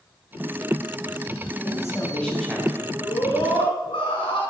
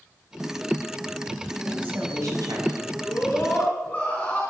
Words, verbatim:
Installation check.